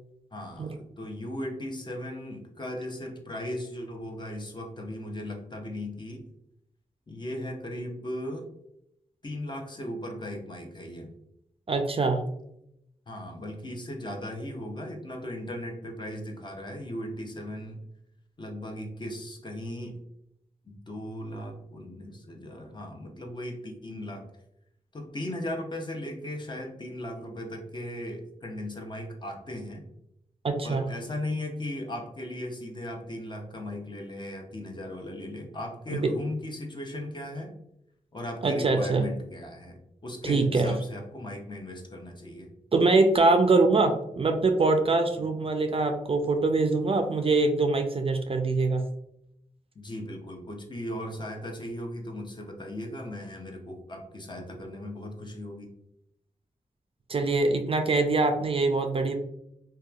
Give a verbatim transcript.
हाँ, तो you eighty seven का जैसे प्राइस जो होगा इस वक्त, अभी मुझे लगता भी नहीं कि ये है करीब तीन लाख से ऊपर का एक माइक है ये। अच्छा। हाँ, बल्कि इससे ज्यादा ही होगा, इतना तो इंटरनेट पे प्राइस दिखा रहा है यू एट्टी सेवन लगभग इक्कीस, कहीं दो लाख उन्नीस हजार, हाँ मतलब वही तीन लाख। तो तीन हजार रुपए से लेके शायद तीन लाख रुपए तक के कंडेंसर माइक आते हैं। अच्छा। और ऐसा नहीं है कि आपके लिए सीधे आप तीन लाख का माइक ले लें या तीन हजार वाला ले लें, आपके बि- रूम की सिचुएशन क्या है और आपकी अच्छा अच्छा। रिक्वायरमेंट क्या है, उसके ठीक है। हिसाब से आपको माइक में इन्वेस्ट करना चाहिए। तो मैं एक काम करूंगा, मैं अपने पॉडकास्ट रूम वाले का आपको फोटो भेज दूंगा, आप मुझे एक दो माइक सजेस्ट कर दीजिएगा। जी बिल्कुल, कुछ भी और सहायता चाहिए होगी तो मुझसे बताइएगा, मैं मेरे को आपकी सहायता करने में बहुत खुशी होगी। चलिए, इतना कह दिया आपने, यही बहुत बड़ी